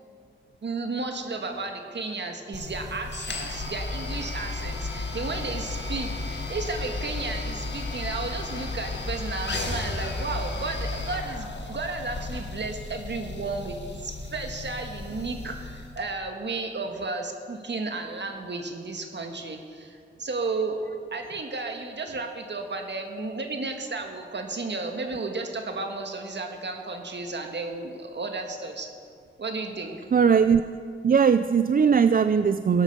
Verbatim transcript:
much love about the Kenyans is their accents, their English accents, the way they speak. Each time a Kenyan is speaking, I will just look at the person and smile like, wow, God, God is God has actually blessed everyone with a special, unique uh, way of uh, speaking and language in this country. So I think uh, you just wrap it up, and then maybe next time we'll continue. Maybe we'll just talk about most of these African countries and then other stuff. What do you think? All right. It- Yeah, it's, it's really nice having this conversation.